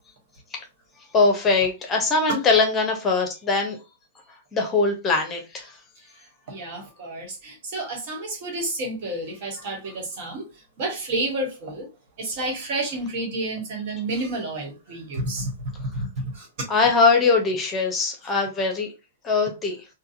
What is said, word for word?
Perfect. Assam and Telangana first, then the whole planet. Yeah, of course. So Assamese food is simple if I start with Assam, but flavorful. It's like fresh ingredients and then minimal oil we use. I heard your dishes are very earthy.